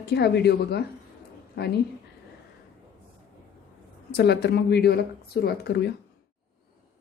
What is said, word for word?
की हा व्हिडिओ बघा. आणि चला तर मग व्हिडिओला सुरुवात करूया.